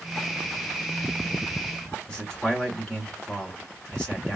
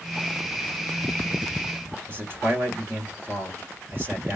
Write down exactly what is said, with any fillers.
As the twilight began to fall, I sat down